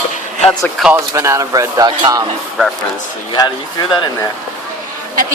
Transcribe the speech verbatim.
That's a cause banana bread dot com reference. So you had you threw that in there.